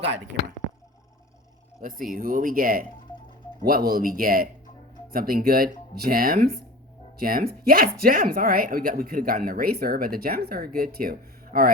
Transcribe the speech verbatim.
God, the camera. Let's see, who will we get? What will we get? Something good? Gems? Gems? Yes, gems! Alright, we got we could have gotten the eraser, but the gems are good too.